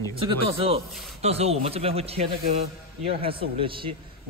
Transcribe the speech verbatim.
这个到时候，到时候我们这边会贴那个一二三四五六七。